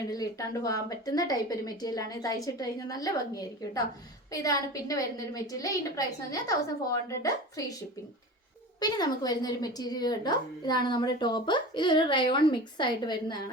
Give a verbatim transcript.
ഇട്ടാണ്ട് പോകാൻ പറ്റുന്ന ടൈപ്പ് ഒരു മെറ്റീരിയലാണ്. തയ്ച്ചിട്ട് കഴിഞ്ഞാൽ നല്ല ഭംഗിയായിരിക്കും കേട്ടോ. അപ്പോൾ ഇതാണ് പിന്നെ വരുന്നൊരു മെറ്റീരിയൽ. ഇതിൻ്റെ പ്രൈസ് എന്ന് പറഞ്ഞാൽ thousand four hundred free shipping. പിന്നെ നമുക്ക് വരുന്നൊരു മെറ്റീരിയൽ കേട്ടോ, ഇതാണ് നമ്മുടെ ടോപ്പ്. ഇതൊരു റയോൺ മിക്സ് ആയിട്ട് വരുന്നതാണ്.